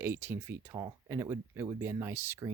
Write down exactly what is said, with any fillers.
eighteen feet tall, and it would it would be a nice screen.